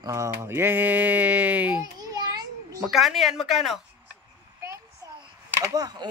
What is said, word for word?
Oh, yay! Magkano yan? Magkano? Aba,